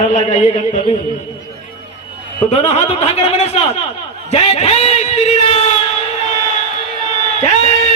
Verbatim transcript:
लगाइएगा तभी। तो दोनों हाथ उठाकर मेरे साथ जय जय श्री राम।